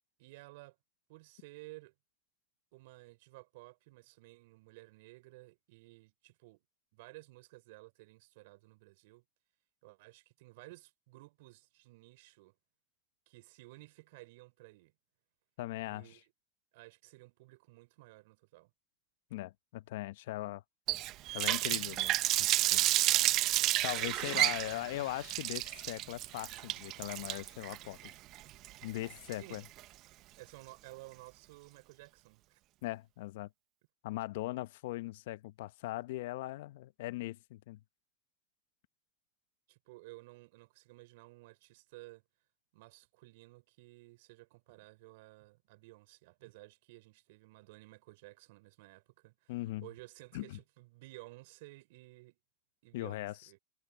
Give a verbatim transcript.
E ela, por ser uma diva pop, mas também mulher negra e, tipo, várias músicas dela terem estourado no Brasil, eu acho que tem vários grupos de nicho que se unificariam pra ir. Também acho. E acho que seria um público muito maior no total. É, eu também acho ela, ela é incrível, né? Assim, talvez, sei lá, eu, eu acho que desse século é fácil dizer que ela é a maior estrela pop. Desse século. É. Essa é o, ela é o nosso Michael Jackson. É, exato. A Madonna foi no século passado e ela é nesse, entendeu? Tipo, eu não, eu não consigo imaginar um artista masculino que seja comparável a, a Beyoncé. Apesar de que a gente teve Madonna e Michael Jackson na mesma época. Uhum. Hoje eu sinto que é tipo Beyoncé e, e, e o resto.